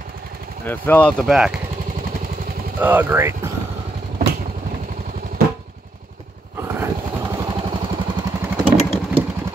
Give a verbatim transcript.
and it fell out the back. Oh, great.